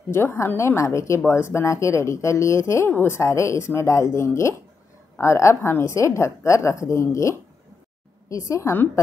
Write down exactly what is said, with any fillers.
जो हमने मावे के बॉल्स बना के रेडी कर लिए थे वो सारे इसमें डाल देंगे और अब हम इसे ढककर रख देंगे। इसे हम